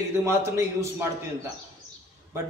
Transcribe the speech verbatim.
ಇದು ಮಾತ್ರನೇ ಯೂಸ್ ಮಾಡ್ತೀವಿ ಅಂತ. ಬಟ್